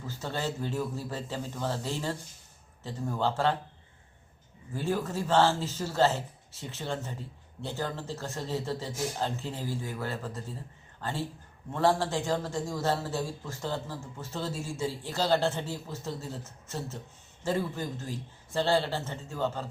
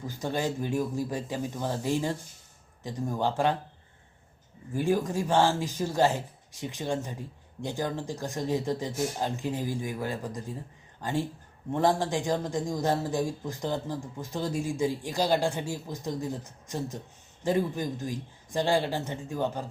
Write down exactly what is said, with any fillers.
पुस्तकं आहेत, video clip आहेत, त्या मी तुम्हाला देईनच, त्या तुम्ही वापरा. व्हिडिओ क्लिप हा निःशुल्क आहेत शिक्षकांसाठी, ज्याच्यावरनं ते कसं घेतं त्याचे आणखीन हे होईल वेगवेगळ्या पद्धतीनं. आणि मुलांना त्याच्यावरनं त्यांनी उदाहरणं द्यावीत. पुस्तकातनं पुस्तकं दिली तरी एका गटासाठी एक पुस्तक दिलं संच तरी उपयुक्त होईल. सगळ्या गटांसाठी ते वापरतात.